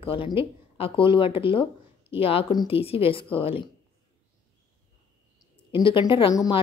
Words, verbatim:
వేసుకోవాలండి. ఆ కోల్డ్ వాటర్లో ఈ ఆకుని తీసి వేసుకోవాలి, ఎందుకంటే రంగు మార్